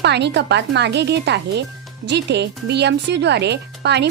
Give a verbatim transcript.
पाणी कपात मागे घेत आहे, जिथे बी एम सी द्वारे पाणी